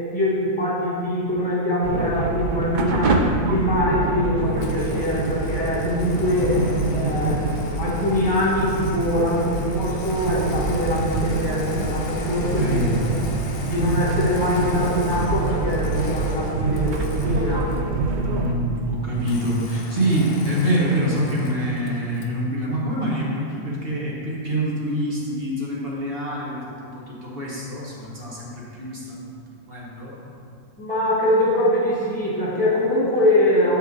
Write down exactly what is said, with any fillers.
Yun pati di ko na yung kaya ko na di mare di ko na kaya kaya dito alcuni anni sicuro posso essere la mia di non essere mai nato perché ho capito. Sì, è vero, però so che non è tranquilla, ma come mai? Perché è pieno di turisti, zone balneari, tutto questo, si pensava sempre più sta. Ma credo proprio di sì, perché comunque